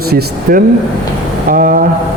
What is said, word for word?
System are